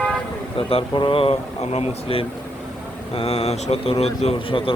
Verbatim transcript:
তো তারপরও আমরা মুসলিম সতেরো সতেরো